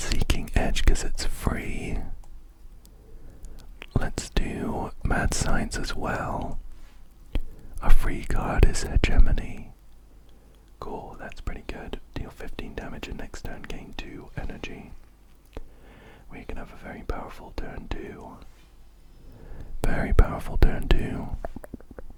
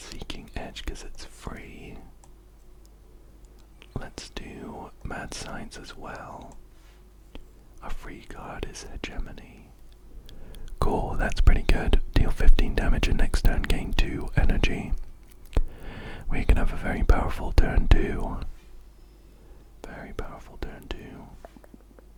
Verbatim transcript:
Seeking Edge because it's free. Let's do Mad Science as well. A free card is Hegemony. Cool, that's pretty good. Deal fifteen damage and next turn gain two energy. We can have a very powerful turn two. Very powerful turn two.